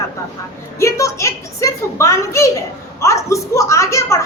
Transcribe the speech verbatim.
आता था। ये तो एक सिर्फ वानगी है और उसको आगे बढ़ा